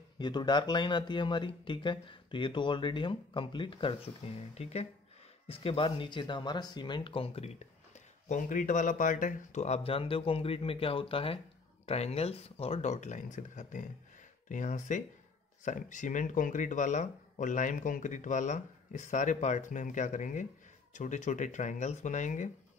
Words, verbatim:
ये तो dark line आती है हमारी, ठीक है। तो ये तो ऑलरेडी हम कंप्लीट कर चुके हैं, ठीक है। इसके बाद नीचे था हमारा सीमेंट कंक्रीट। कंक्रीट वाला पार्ट है तो आप जानते हो कंक्रीट में क्या होता है, ट्रायंगल्स और डॉट लाइन से दिखाते हैं। तो यहाँ से सीमेंट कंक्रीट वाला और लाइम कंक्रीट वाला, इस सारे पार्ट्स में हम क्या करेंगे, छोटे छोटे ट्रायंगल्स बनाएंगे